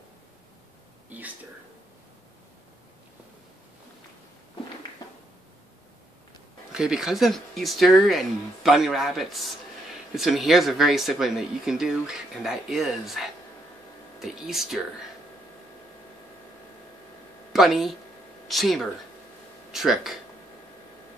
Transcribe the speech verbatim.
Easter. Okay, because of Easter and bunny rabbits, this one here is a very simple thing that you can do, and that is the Easter bunny chamber trick.